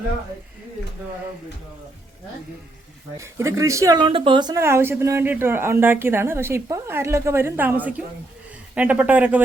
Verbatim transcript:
ഇത് കൃഷിയുള്ളതുകൊണ്ട് പേഴ്സണൽ ആവശ്യത്തിന് വേണ്ടിയിട്ട് ഉണ്ടാക്കിയതാണ്. പക്ഷെ ഇപ്പോൾ ആരിലൊക്കെ വരും, താമസിക്കും, വേണ്ടപ്പെട്ടവരൊക്കെ